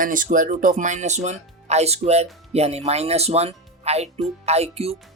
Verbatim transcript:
यानी square root of minus one, I square यानी minus one, I to I cube